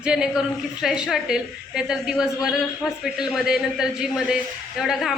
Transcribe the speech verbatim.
जेणेकरून की फ्रेश वाटेल. नाहीतर दिवसभर हॉस्पिटलमध्ये नंतर जिममध्ये एवढा घाम